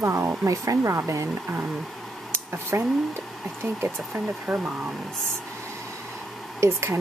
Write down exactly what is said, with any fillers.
Well, my friend Robin, um, a friend, I think it's a friend of her mom's, is kind of